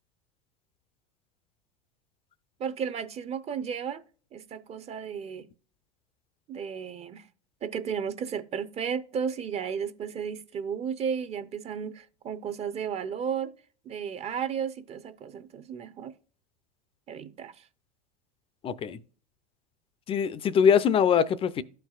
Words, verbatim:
Porque el machismo conlleva esta cosa de, de, de que tenemos que ser perfectos y ya ahí después se distribuye y ya empiezan con cosas de valor, de arios y toda esa cosa. Entonces mejor evitar. Ok. Si, si tuvieras una boda, ¿qué prefieres?